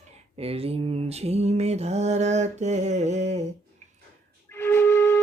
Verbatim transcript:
রিমঝিমে ধারাতে